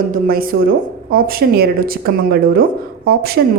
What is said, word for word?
ಒಂದು ಮೈಸೂರು, ಆಪ್ಷನ್ ಎರಡು ಚಿಕ್ಕಮಗಳೂರು, ಆಪ್ಷನ್